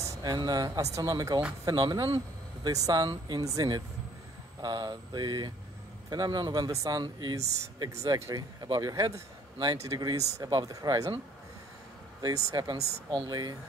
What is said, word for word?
An uh, astronomical phenomenon, the sun in zenith. Uh, the phenomenon when the sun is exactly above your head, ninety degrees above the horizon. This happens only